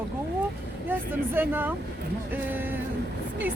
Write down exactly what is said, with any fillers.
Ja jestem Zena z miejsca